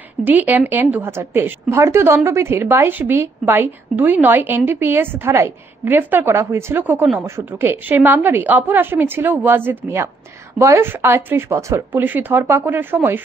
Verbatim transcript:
DMN দু হাজার তেইশ ভারতীয় দণ্ডবিধির বাইশ বি বাই দুই নয় এনডিপিএস ধারায় গ্রেফতার করা হয়েছিল খোকন নমশূদ্রকে। সেই মামলারই অপর আসামি ছিল ওয়াজিদ মিয়া, বয়স আটত্রিশ বছর। পুলিশি ধরপাকড়ের সময়